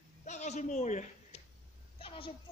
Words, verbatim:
Dat was een mooie. Dat was een